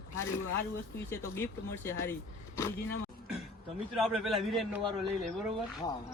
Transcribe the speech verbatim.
સારી સારી વસ્તુ છે તો ગિફ્ટ મળશે સારી. તો મિત્રો આપણે પેલા વિરેન નો વારો લઈ લે, બરોબર? હા.